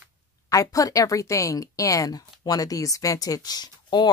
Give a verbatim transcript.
I put everything in one of these vintage or